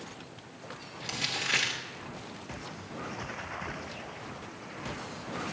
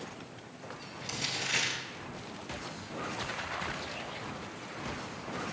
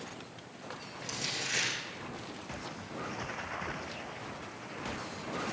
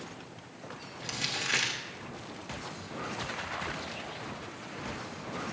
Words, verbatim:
(no speech)